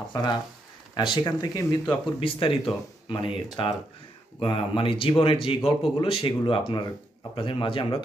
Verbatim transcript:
আপনারা সেখান থেকে মৃত্যু আপুর বিস্তারিত মানে তার মানে জীবনের যে গল্পগুলো সেগুলো আপনার আপনাদের মাঝে আমরা